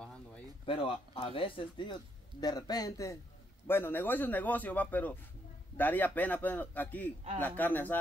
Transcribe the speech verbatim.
Bajando ahí. Pero a, a veces, tío, de repente, bueno, negocio es negocio, va, pero daría pena, pero aquí ah, la carne asada.